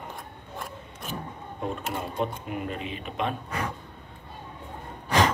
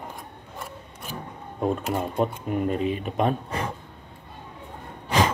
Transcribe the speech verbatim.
baut knalpot dari depan.